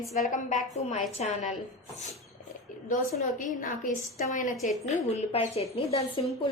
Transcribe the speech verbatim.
Welcome back to my channel. దోశలోకి నాకు ఇష్టమైన చట్నీ ఉల్లిపాయ చట్నీ. దాని సింపుల్